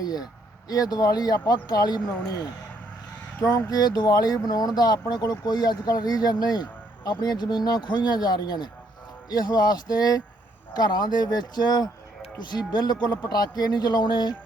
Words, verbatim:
ਹੈ। ਇਹ ਦੀਵਾਲੀ ਆਪਾਂ ਕਾਲੀ ਮਨਾਉਣੀ ਹੈ ਕਿਉਂਕਿ ਦੀਵਾਲੀ ਮਨਾਉਣ ਦਾ ਆਪਣੇ ਕੋਲ ਕੋਈ ਅੱਜ ਕੱਲ੍ਹ ਰੀਜ਼ਨ ਨਹੀਂ। ਆਪਣੀਆਂ ਜ਼ਮੀਨਾਂ ਖੋਹੀਆਂ ਜਾ ਰਹੀਆਂ ਨੇ। ਇਸ ਵਾਸਤੇ ਘਰਾਂ ਦੇ ਵਿੱਚ ਤੁਸੀਂ ਬਿਲਕੁਲ ਪਟਾਕੇ ਨਹੀਂ ਚਲਾਉਣੇ।